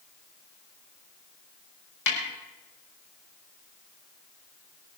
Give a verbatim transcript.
(no speech)